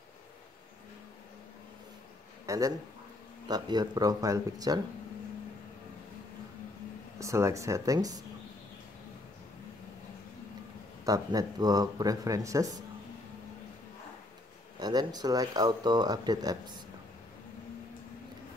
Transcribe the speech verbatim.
and then tap your profile picture, select settings, tap network preferences, and then select auto update apps.